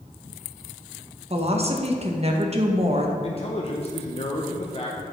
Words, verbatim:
Philosophy can never do more. Intelligence is narrowed to the fact